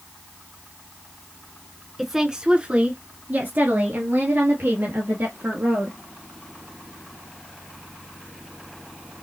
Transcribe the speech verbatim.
It sank swiftly, yet steadily, and landed on the pavement of the Deptford Road.